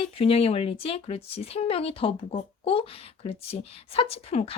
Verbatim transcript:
균형의 원리지. 그렇지. 생명이 더 무겁고 그렇지. 사치품은